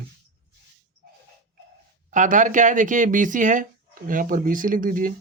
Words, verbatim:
आधार क्या है, देखिए बीसी है तो यहाँ पर बीसी लिख दीजिए।